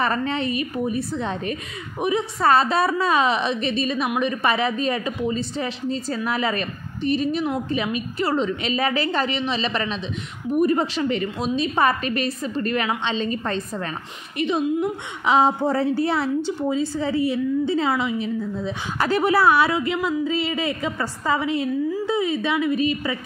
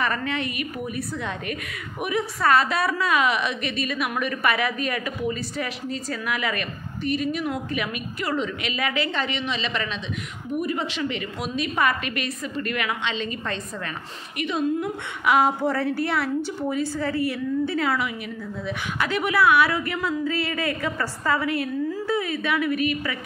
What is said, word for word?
പറഞ്ഞ ഈ പോലീസുകാർ ഒരു സാധാരണ ഗതിയിൽ നമ്മളൊരു പരാതിയായിട്ട് പോലീസ് സ്റ്റേഷനിൽ ചെന്നാലറിയാം തിരിഞ്ഞു നോക്കില്ല മിക്കുള്ളവരും. എല്ലാവരുടെയും കാര്യമൊന്നും അല്ല പറയണത്. ഭൂരിപക്ഷം പേരും ഒന്നീ പാർട്ടി ബേസ് പിടി വേണം അല്ലെങ്കിൽ പൈസ വേണം. ഇതൊന്നും പോരാഞ്ഞിട്ട് ഈ അഞ്ച് പോലീസുകാർ എന്തിനാണോ ഇങ്ങനെ നിന്നത്. അതേപോലെ ആരോഗ്യമന്ത്രിയുടെയൊക്കെ പ്രസ്താവന എന്ത് ഇതാണ് ഇവർ ഈ